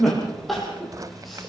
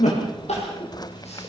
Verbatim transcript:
(no speech)